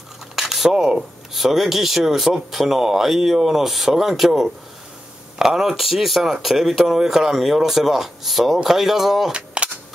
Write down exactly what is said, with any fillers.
そう、狙撃手ウソップの愛用の双眼鏡。あの小さなテレビ塔の上から見下ろせば爽快だぞ。